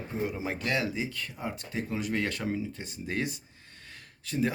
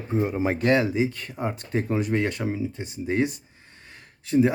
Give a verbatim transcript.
Programa geldik. Artık teknoloji ve yaşam ünitesindeyiz. Şimdi